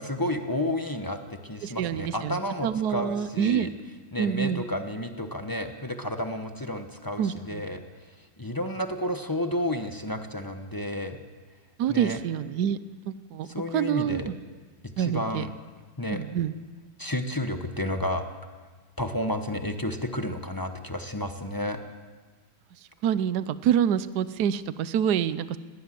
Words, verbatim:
すごい多いなって気ですよね。しますね。ですよね。頭あとも使うもうね、し、ね、目とうんうん。か耳とかね、それで体ももちろん使ううん。しで、いろんなところ総動員しなくちゃなんで、そうですよね、ね。なんかそういう意味他のうん、で比一べて。番うんうん。ね、集中力っていうのがパフォーマンスに影響してくるのかなって気はしますね。確かになんかプロのスポーツ選手とかすごいなんか